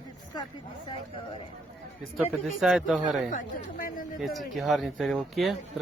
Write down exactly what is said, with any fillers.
сто п'ятдесят до гори. Від сто п'ятдесят до гори. Є такі гарні тарілки.